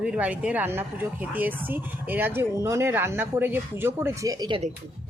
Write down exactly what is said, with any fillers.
বাড়িতে রান্না পুজো খেতে এসেছি। এরা যে উনুনে রান্না করে যে পুজো করেছে এটা দেখুন।